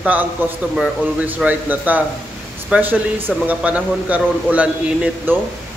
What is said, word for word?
Ta ang customer always right na ta. Especially sa mga panahon karon ulan init, no?